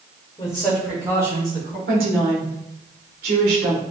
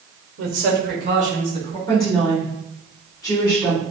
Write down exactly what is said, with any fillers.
With such precautions, the twenty-nine Jewish